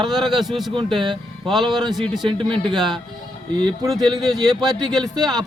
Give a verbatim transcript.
ఫర్దర్గా చూసుకుంటే పోలవరం సీటు సెంటిమెంట్గా ఎప్పుడు తెలుగుదేశం ఏ పార్టీ గెలిస్తే